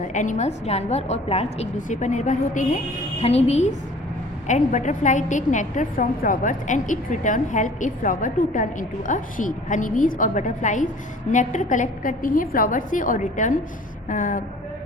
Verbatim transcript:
Animals, जानवर और plants एक दूसरे पर निर्भर होते हैं। हनी बीज and butterfly take nectar from flowers and it return help a flower to turn into a शीड। Honey बीज और बटरफ्लाइज नेक्टर कलेक्ट करती हैं फ्लावर से और रिटर्न